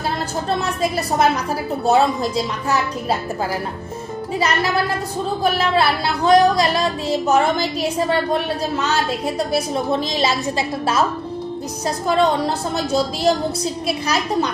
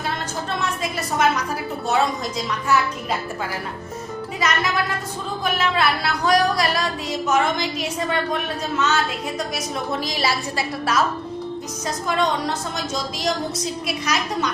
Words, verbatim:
কেননা ছোট মাছ দেখলে সবার মাথাটা একটু গরম হয়ে যায়, মাথা ঠিক রাখতে পারে না। দিয়ে রান্না বান্না তো শুরু করলাম, রান্না হয়েও গেল। দিয়ে বড় মেয়েটি এসে এবার বললো যে মা দেখে তো বেশ লোভনীয় লাগছে, তো একটা দাও। বিশ্বাস করো অন্য সময় যদিও মুখ ছিটকে খাই তো